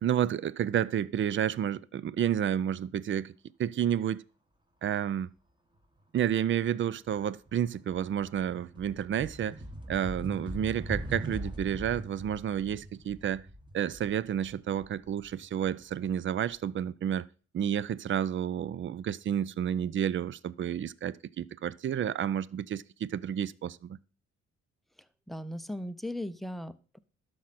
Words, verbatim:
Ну вот, э, когда ты переезжаешь, мож м, я не знаю, может быть, э, каки какие-нибудь, эм Нет, я имею в виду, что вот в принципе, возможно, в интернете, э, ну, в мире, как как люди переезжают, возможно, есть какие-то, э, советы насчет того, как лучше всего это сорганизовать, чтобы, например, не ехать сразу в в гостиницу на неделю, чтобы искать какие-то квартиры, а может быть, есть какие-то другие способы? Да, на самом деле я п